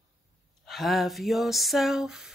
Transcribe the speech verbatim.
Have yourself